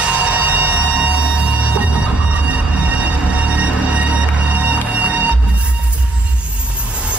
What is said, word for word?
(no speech)